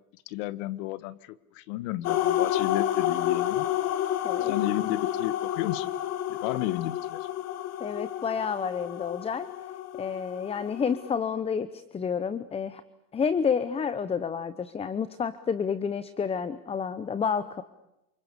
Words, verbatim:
Bitkilerden, doğadan çok hoşlanıyorum zaten. Bahçecilikle de ilgileniyorum. Sen Evet. evinde bitki bakıyor musun? Var mı evinde bitkiler? Evet, bayağı var evde Olcay. Eee, yani hem salonda yetiştiriyorum, eee, hem de her odada vardır. Yani mutfakta bile güneş gören alanda, balkon.